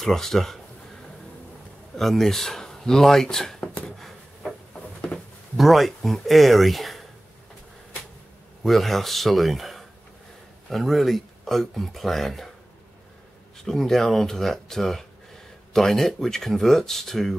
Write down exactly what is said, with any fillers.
thruster and this light, bright and airy wheelhouse saloon, and really open plan. Just looking down onto that uh, dinette which converts to